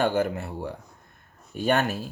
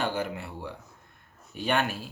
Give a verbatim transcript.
नगर में हुआ। यानी